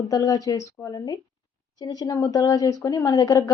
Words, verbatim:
ముద్దలుగా చేసుకోవాలండి. చిన్న చిన్న ముద్దలుగా చేసుకొని మన దగ్గర